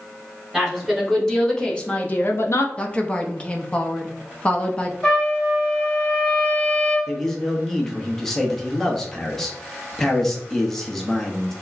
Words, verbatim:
That has been a good deal the case, my dear, but not... Doctor Barton came forward, followed by... There is no need for him to say that he loves Paris. Paris is his mind.